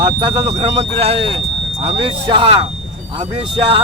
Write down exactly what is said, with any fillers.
आताचा जो गृहमंत्री आहे अमित शहा अमित शहा